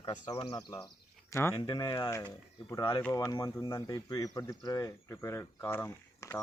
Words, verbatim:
కష్టపడినట్లా వెంటనే ఇప్పుడు రాలేకో one month ఉందంటే ఇప్పుడు ఇప్పటి ఇప్పుడే ప్రిపేర్ కారం